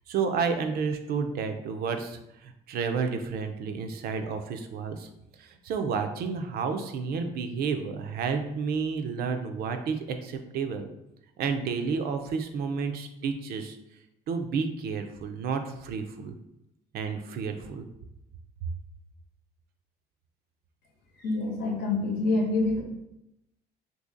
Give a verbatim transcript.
So I understood that words travel differently inside office walls. So watching how senior behave helped me learn what is acceptable, and daily office moments teaches to be careful, not freeful and fearful. Yes, I completely agree because